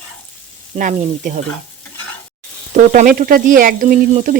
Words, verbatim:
নামিয়ে নিতে হবে। তো টমেটোটা দিয়ে এক দু মিনিট মতো